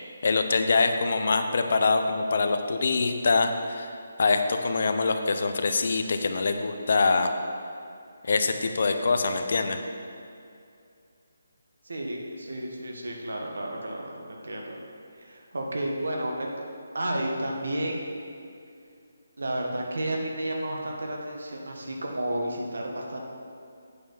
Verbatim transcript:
El hotel ya es como más preparado como para los turistas, a estos como digamos los que son fresitas y que no les gusta ese tipo de cosas, ¿me entiendes? Sí, sí, sí, sí, claro, claro, claro, entiendo. Ok, bueno, ent- ah, y también la verdad que a mí me llama bastante la atención así como visitar bastante.